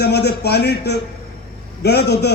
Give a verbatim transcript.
त्यामध्ये पाणी गळत होतं।